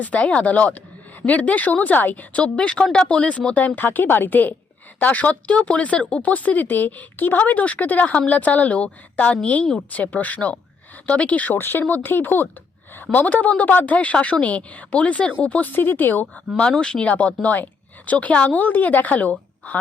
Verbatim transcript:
দেয় আদালত। নির্দেশ অনুযায়ী চব্বিশ ঘন্টা পুলিশ মোতায়েন থাকে বাড়িতে। তা সত্ত্বেও পুলিশের উপস্থিতিতে কিভাবে দুষ্কৃতীরা হামলা চালালো তা নিয়েই উঠছে প্রশ্ন। তবে কি সর্ষের মধ্যেই ভূত? মমতা বন্দ্যোপাধ্যায়ের শাসনে পুলিশের উপস্থিতিতেও মানুষ নিরাপদ নয়। চোখে আঙুল দিয়ে দেখালো